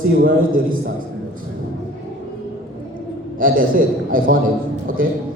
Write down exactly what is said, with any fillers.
See where the list is. Yeah, that's it. I found it. Okay.